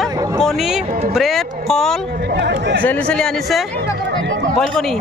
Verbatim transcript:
কণী ব্ৰেড কল জেলি চেলি আনিছে বইল কণী